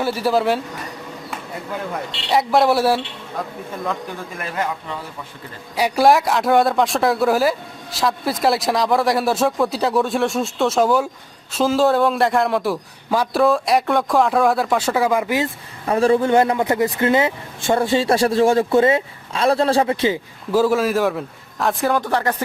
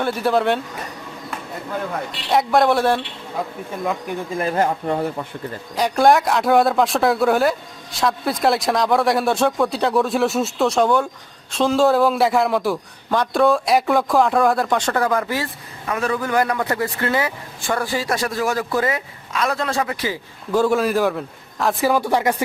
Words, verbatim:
বলে দিতে পারবেন একবারে ভাই একবারে বলে দেন সাত পিসের লট করে দিলে ভাই আঠারো হাজার পাঁচশো টাকা এক লাখ আঠারো হাজার পাঁচশো টাকা করে হলে সাত পিস কালেকশন আবারও দেখেন দর্শক প্রতিটা গরু ছিল সুস্থ সবল সুন্দর এবং দেখার মতো মাত্র এক লক্ষ আঠারো হাজার পাঁচশো টাকা পার পিস আমাদের রবিউল ভাইয়ের নাম্বার থাকবে স্ক্রিনে সরাসরি তার সাথে যোগাযোগ করে আলোচনা সাপেক্ষে গরুগুলো নিতে পারবেন আজকের মতো তার কাছ থেকে